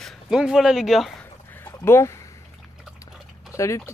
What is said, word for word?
Donc voilà les gars. Bon, salut.